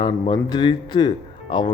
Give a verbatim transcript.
நான் மந்திரித்து அவன்